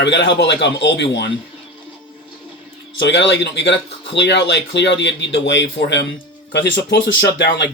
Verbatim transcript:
we gotta help out like um Obi-Wan. So we gotta like you know we gotta clear out like clear out the the way for him because he's supposed to shut down like